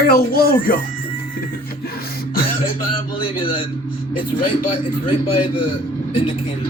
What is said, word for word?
logo. I don't believe you then. It's right by. It's right by the indicator.